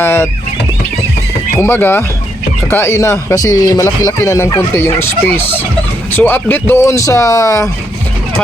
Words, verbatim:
At kumbaga, kakain na kasi malaki-laki na ng konti yung space. So update doon sa